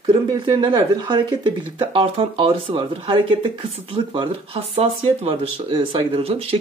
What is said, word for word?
Kırım belirtileri nelerdir? Hareketle birlikte artan ağrısı vardır. Harekette kısıtlılık vardır. Hassasiyet vardır saygıdeğer hocam.